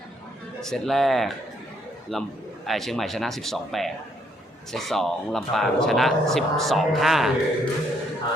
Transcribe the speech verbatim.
เซตแรกลำเชียงใหม่ชนะ สิบสองแปด เซตสองลำปางชนะ สิบสองห้า